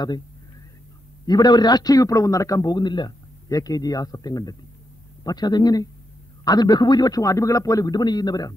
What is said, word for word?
അതെ, ഇവിടെ ഒരു രാഷ്ട്രീയ വിപ്ലവം നടക്കാൻ പോകുന്നില്ല. എ കെ ജി ആ സത്യം കണ്ടെത്തി. പക്ഷെ അതെങ്ങനെ? അതിൽ ബഹുഭൂരിപക്ഷം അടിമകളെ പോലെ വിടുപണി ചെയ്യുന്നവരാണ്.